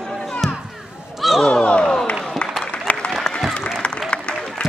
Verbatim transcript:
Oh.